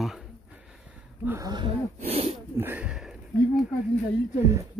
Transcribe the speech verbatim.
이 분까지 이제 일 점 일